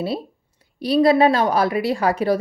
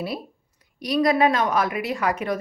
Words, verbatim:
ಈಗನ್ನ ನಾವು ಆಲ್ರೆಡಿ ಹಾಕಿರೋದು